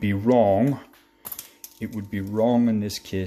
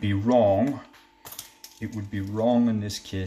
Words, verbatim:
be wrong. It would be wrong in this case